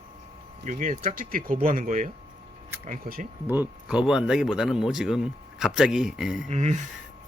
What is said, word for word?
이게 짝짓기 거부하는 거예요? 암컷이? 뭐 거부한다기보다는 뭐 지금 갑자기 예. 음.